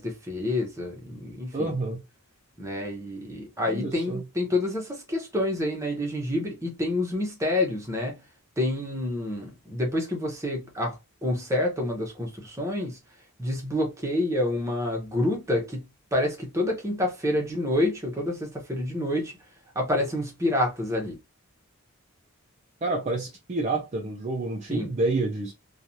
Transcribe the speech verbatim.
defesa, enfim. Uhum. Né? E aí tem, tem todas essas questões aí na Ilha Gengibre e tem os mistérios, né? Tem, depois que você a, conserta uma das construções, desbloqueia uma gruta que parece que toda quinta-feira de noite, ou toda sexta-feira de noite, aparecem uns piratas ali. Cara, parece que pirata no jogo, eu não tinha Sim. ideia disso.